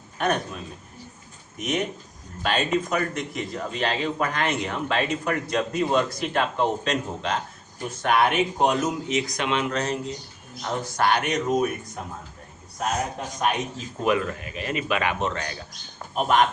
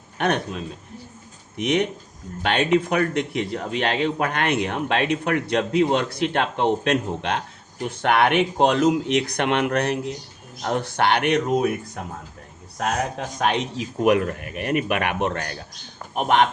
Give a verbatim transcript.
है ना समझ में। तो ये बाय डिफ़ॉल्ट देखिए, अभी आगे पढ़ाएंगे हम, बाय डिफ़ॉल्ट जब भी वर्कशीट आपका ओपन होगा तो सारे कॉलम एक समान रहेंगे और सारे रो एक समान रहेंगे, सारा का साइज इक्वल रहेगा यानी बराबर रहेगा। अब आप